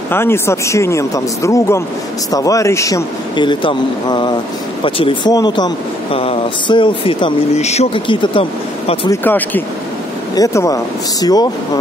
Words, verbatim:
а не с общением там с другом, с товарищем или там э, по телефону там э, селфи там или еще какие-то там отвлекашки. Этого все